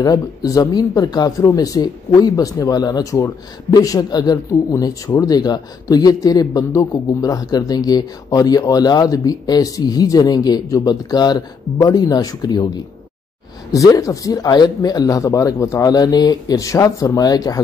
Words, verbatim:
रब जमीन पर काफिरों में से कोई बसने वाला न छोड़, बेशक अगर तू उन्हें छोड़ देगा तो ये तेरे बंदों को गुमराह कर देंगे और ये औलाद भी ऐसी ही जनेंगे जो बदकार बड़ी नाशुक्री होगी। ज़ेर तफसीर आयत में अल्लाह तबारक व तआला ने इरशाद फरमाया कि